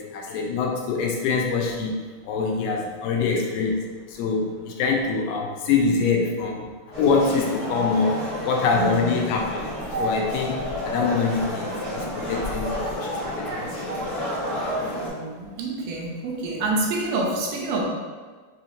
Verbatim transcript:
I said, not to experience what she or he has already experienced. So he's trying to um, save his head from what is to come or what has already happened. So I think at that moment he's, he's protecting or she's protecting herself. Okay, okay. And speaking of speaking of